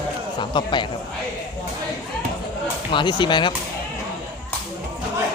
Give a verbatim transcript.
สามต่อแปดครับมาที่ซีแมนครับ